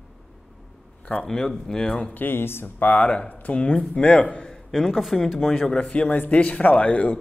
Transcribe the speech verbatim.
Calma, meu, não, que isso, para. Tô muito, meu, eu nunca fui muito bom em geografia, mas deixa pra lá. Eu,